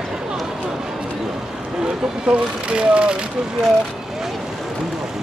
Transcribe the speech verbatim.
왼쪽부터 보실게요. 왼쪽이요.